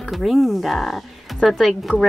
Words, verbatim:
Gringa. So it's like gross